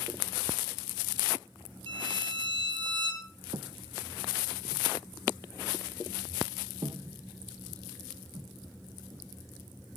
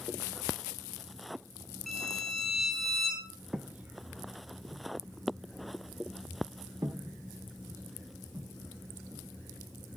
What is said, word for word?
(no speech)